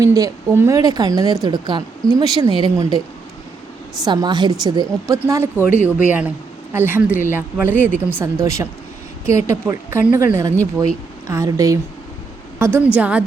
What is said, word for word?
നിന്റെ ഉമ്മയുടെ കണ്ണുനീർ തുടക്കാം നിമിഷ നേരം കൊണ്ട്. സമാഹരിച്ചത് മുപ്പത്തിനാല് കോടി രൂപയാണ്. അൽഹംദുലില്ലാ, വളരെയധികം സന്തോഷം. കേട്ടപ്പോൾ കണ്ണുകൾ നിറഞ്ഞുപോയി ആരുടെയും. അതും ജാതി